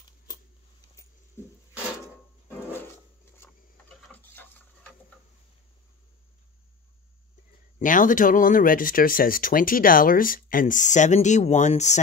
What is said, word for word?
Now the total on the register says twenty dollars and seventy-one cents.